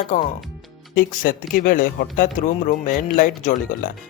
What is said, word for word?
କ'ଣ ଠିକ୍ ସେତିକି ବେଳେ ହଠାତ୍ ରୁମ୍ରୁ ମେନ୍ ଲାଇଟ୍ ଜଳିଗଲା।